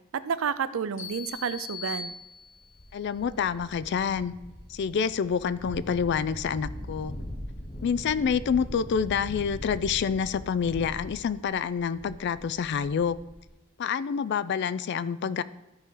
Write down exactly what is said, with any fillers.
at nakakatulong din sa kalusugan. Alam mo, tama ka dyan. Sige, subukan kong ipaliwanag sa anak ko. Minsan may tumututol dahil tradisyon na sa pamilya ang isang paraan ng pagtrato sa hayop. Paano mababalanse ang pag